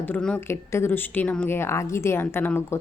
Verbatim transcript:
ಆದ್ರೂ ಕೆಟ್ಟ ದೃಷ್ಟಿ ನಮಗೆ ಆಗಿದೆ ಅಂತ ನಮಗೆ